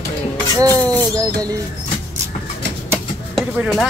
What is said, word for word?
Hey guys, Dali. Itu video na.